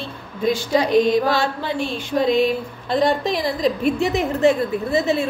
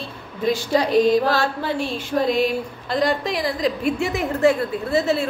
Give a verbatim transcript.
ದೃಷ್ಟ ಏವಾತ್ಮನೀಶ್ವರೇ. ಅದರ ಅರ್ಥ ಏನಂದ್ರೆ ಭಿದ್ಯತೆ ಹೃದಯ ಗ್ರಂಥಿ, ಹೃದಯದಲ್ಲಿ